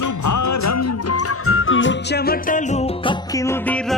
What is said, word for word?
భారం ముచ్చమటలు కక్కిందిరా